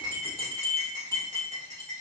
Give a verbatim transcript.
(no speech)